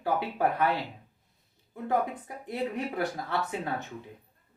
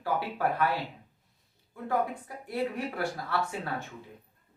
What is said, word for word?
Topic पढ़ाए हैं उन टॉपिक्स का एक भी प्रश्न आपसे ना छूटे।